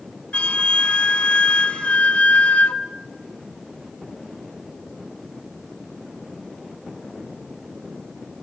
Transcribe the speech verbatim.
(no speech)